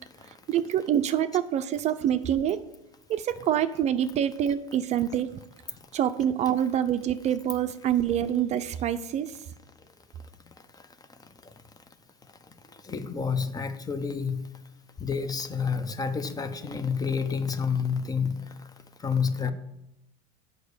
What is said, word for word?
Did you enjoy the process of making it? It's a quite meditative, isn't it? Chopping all the vegetables and layering the spices. It was actually there's uh, satisfaction in creating something from scratch.